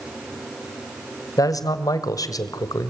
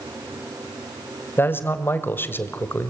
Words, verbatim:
That is not Michael, she said quickly.